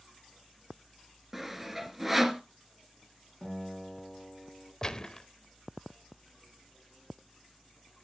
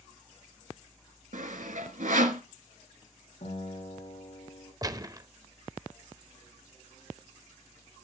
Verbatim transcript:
(no speech)